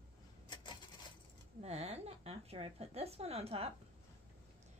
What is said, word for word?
Then after I put this one on top,